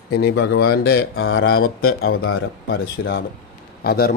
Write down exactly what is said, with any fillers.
ഇനി ഭഗവാന്റെ ആറാമത്തെ അവതാരം പരശുരാമൻ. അധർമ്മ